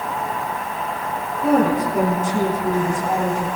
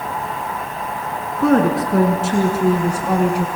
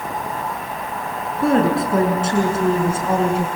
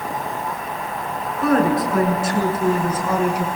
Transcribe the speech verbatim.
Good, exclaimed two or three of his followers.